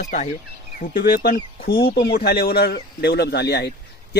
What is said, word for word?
आहे. फुटवे पण खूप मोठ्या लेवलवर डेव्हलप झाले आहेत.